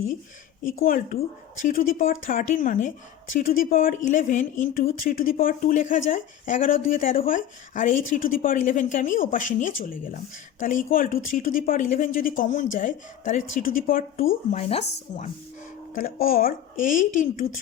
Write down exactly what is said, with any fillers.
Equal to three to the power thirteen মানে three to the power eleven into three to the power two লেখা যায়, এগারো দুয়ে তেরো হয়, আর এই থ্রি টু দি পাওয়ার ইলেভেনকে আমি ওপাশে নিয়ে চলে গেলাম। তাহলে equal to three to the power eleven যদি কমন যায় তাহলে three to the power two minus one, তাহলে অর এইট ইন্টু